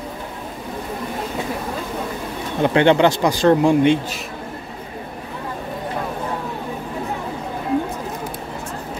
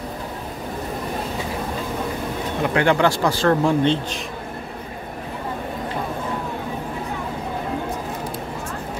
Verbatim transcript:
Ela pede abraço pra sua irmã Neide.